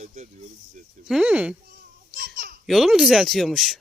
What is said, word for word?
Hı. Yolu mu düzeltiyormuş?